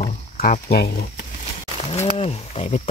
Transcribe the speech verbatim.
คาบใหญ่เลยไปไป